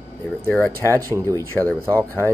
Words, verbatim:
They're, they're attaching to each other with all kinds